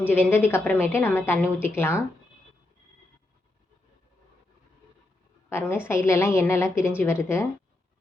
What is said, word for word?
கொஞ்சம் வெந்ததுக்கு அப்புறமேட்டு நம்ம தண்ணி ஊற்றிக்கலாம். பாருங்கள், சைட்லலாம் எண்ணெய்லாம் பிரிஞ்சு வருது.